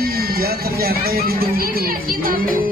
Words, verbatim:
Ya ternyata yang ditunggu.